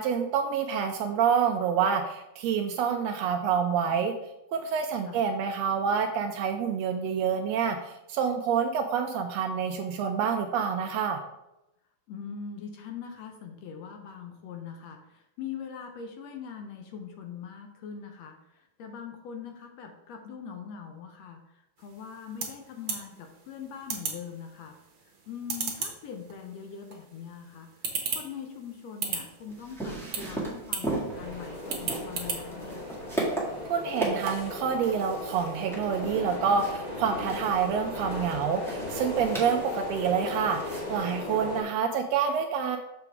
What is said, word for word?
จึงต้องมีแผนสำรองหรือว่าทีมซ่อมนะคะพร้อมไว้คุณเคยสังเกตไหมคะว่าการใช้หุ่นยนต์เยอะๆเนี่ยส่งผลกับความสัมพันธ์ในชุมชนบ้างหรือเปล่านะคะ อืมดิฉันนะคะสังเกตว่าบางคนนะคะมีเวลาไปช่วยงานในชุมชนมากขึ้นนะคะแต่บางคนนะคะแบบกลับดูเหงาเหงาอะค่ะเพราะว่าไม่ได้ทำงานกับเพื่อนบ้านเหมือนเดิมนะคะอืมถ้าเปลี่ยนแปลงเยอะๆแบบเนี้ยค่ะคนในชุมชนเนี่ยคงต้องปรับตัวให้ความสัมพันธ์ใหม่กับองค์กรเลยนะคะเนี่ยคุณเห็นทั้งข้อดีแล้วของเทคโนโลยีแล้วก็ความท้าทายเรื่องความเหงาซึ่งเป็นเรื่องปกติเลยค่ะหลายคนนะคะจะแก้ด้วยการ